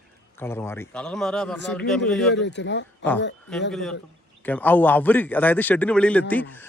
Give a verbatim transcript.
colour മാറി ഔ അവര് അതായത് ഷെഡിന് വെളിയിലെത്തി